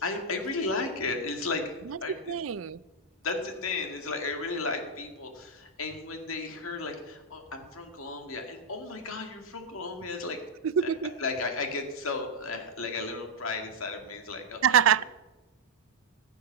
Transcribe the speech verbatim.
I I really like it. It's like That's the I, thing. that's the thing. It's like I really like people, and when they heard like, "Oh, I'm from Colombia," and "Oh my God, you're from Colombia," it's like, uh, uh, like I, I get so uh, like a little pride inside of me. It's like, oh,